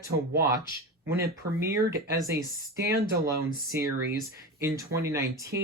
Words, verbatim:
to watch when it premiered as a standalone series in twenty nineteen.